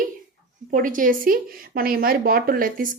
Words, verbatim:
పొడి చేసి మనం ఈ மாதிரி బాటిల్లో తీసు